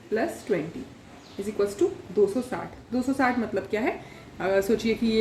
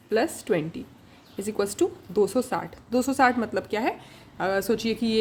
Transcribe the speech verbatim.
Plus twenty is equals to दो सौ साठ। दो सौ साठ मतलब क्या है, सोचिए कि ये